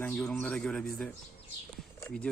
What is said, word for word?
Yorumlara göre biz de video